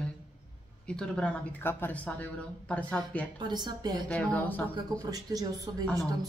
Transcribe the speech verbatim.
Je to dobrá nabídka, padesát euro, padesát pět. padesát pět, euro no, tak jako pro čtyři osoby, ano. Když tam